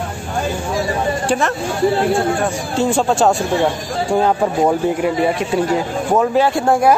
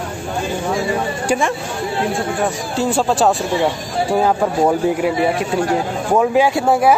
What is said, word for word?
कितना? तीन सौ पचास तीन सौ पचास रुपये का। तो यहाँ पर बॉल बेच रहे हैं भैया, कितनी की है बॉल भैया, कितना का है?